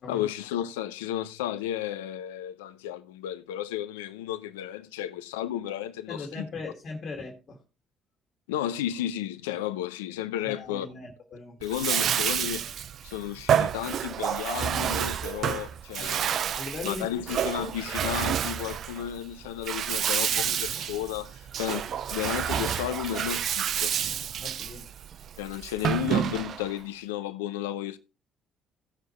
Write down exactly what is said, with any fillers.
Ah, poi ci sono, sta- ci sono stati eh, tanti album belli, però secondo me uno che veramente, cioè quest'album veramente non Prendo sempre, schifo. sempre rap. No, sì, sì, sì, cioè vabbè, sì, sempre Beh, rap. rap però. Secondo me, secondo me sono usciti tanti begli album, però cioè, A livello di magari si sono avvicinati, qualcuno ci è andato vicino, però poche persone. Cioè, veramente questo album è uno schifo. Ah, sì. Cioè, non ce n'è una brutta che dici no, vabbè, non la voglio